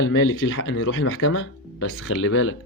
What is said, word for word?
المالك ليه الحق انه يروح المحكمة، بس خلي بالك